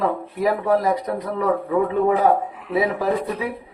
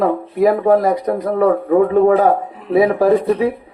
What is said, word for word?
PN colony extension లో రోడ్లు కూడా లేని పరిస్థితి.